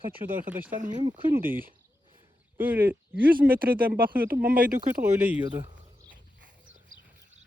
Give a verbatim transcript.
kaçıyordu arkadaşlar, mümkün değil. Böyle yüz metreden bakıyordum, mamayı döküyorduk, öyle yiyordu.